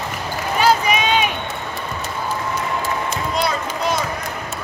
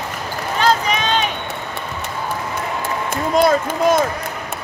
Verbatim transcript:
Two more, two more.